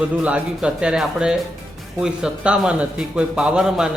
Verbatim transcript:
બધું લાગ્યું કે અત્યારે આપણે કોઈ સત્તામાં નથી, કોઈ પાવરમાં